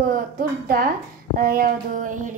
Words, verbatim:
ದೊಡ್ಡ ಯಾವುದು ಹೇಳಿ